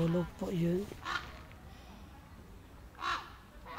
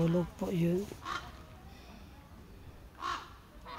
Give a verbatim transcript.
Tulog po yun.